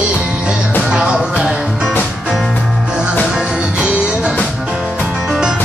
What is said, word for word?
(no speech)